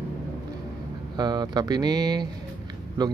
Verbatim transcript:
uh, tapi ini belum